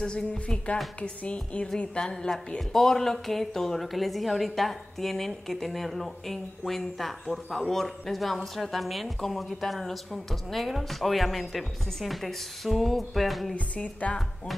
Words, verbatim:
Eso significa que sí irritan la piel, por lo que todo lo que les dije ahorita tienen que tenerlo en cuenta, por favor. Les voy a mostrar también cómo quitaron los puntos negros. Obviamente se siente súper lisita, un